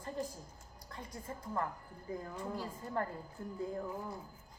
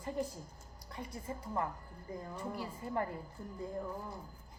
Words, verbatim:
세 개씩. 갈치 세 토막. 근데요. 조기 세 마리. 근데요.